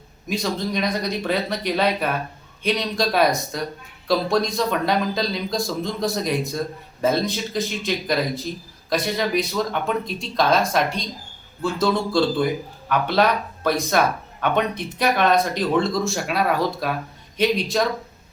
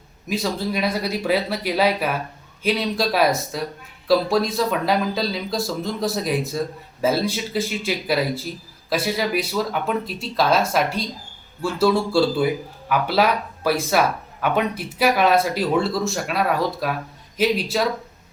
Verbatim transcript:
मी समजून घेण्याचा कधी प्रयत्न केला आहे का? हे नेमकं काय असतं, कंपनीचं फंडामेंटल नेमकं समजून कसं घ्यायचं, बॅलन्स शीट कशी चेक करायची, कशाच्या बेसवर आपण किती काळासाठी गुंतवणूक करतोय, आपला पैसा आपण तितक्या काळासाठी होल्ड करू शकणार आहोत का, हे विचार